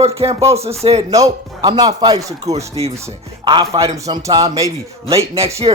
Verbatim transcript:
Kambosos said, nope, I'm not fighting Shakur Stevenson. I'll fight him sometime, maybe late next year.